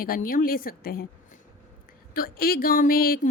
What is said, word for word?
का नियम ले सकते हैं। तो एक गांव में एक